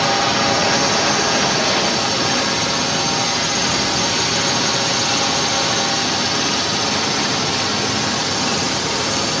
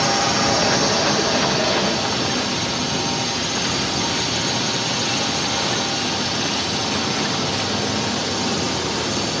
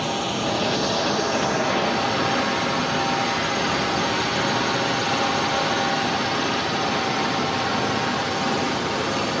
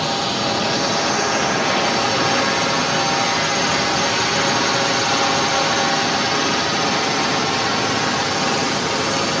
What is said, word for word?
(no speech)